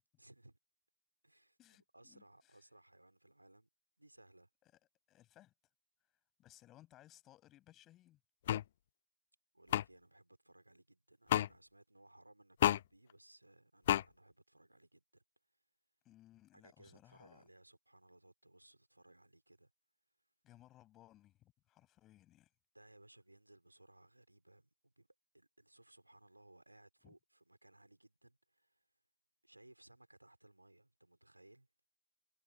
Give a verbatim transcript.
اسرع اسرع حيوان في العالم، دي سهلة. آه، الفهد. بس لو انت عايز طائر يبقى الشاهين. والله انا بحب اتفرج عليه جدا. انا سمعت ان هو حرام انك تربيه، بس انا بحب اتفرج عليه جدا. مم، لا الحاجات بصراحة اللي هي سبحان الله تقعد تبص تتفرج عليه كده. جمال رباني حرفيا يعني. ده يا باشا بينزل بسرعة غريبة، وبيبقى ال- السوف سبحان الله هو قاعد فوق في مكان عالي جدا، شايف سمكة تحت المية، انت متخيل؟